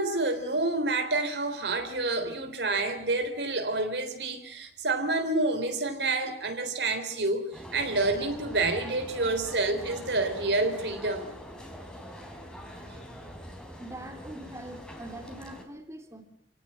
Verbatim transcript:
Because uh, no matter how hard you, you try, there will always be someone who misunderstands you, and learning to validate yourself is the real freedom. That would help. Uh, that would have helped me so much.